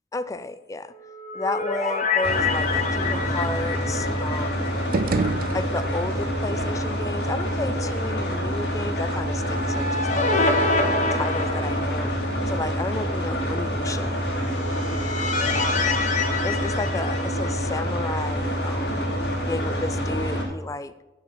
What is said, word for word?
Okay, yeah. That way, there's like Kingdom Hearts, um, like the older PlayStation games. I don't play too newer games. I kind of stick to just like titles that I know. So like I don't know if you know Onimusha. It's it's like a it's a samurai um, game with this dude. He like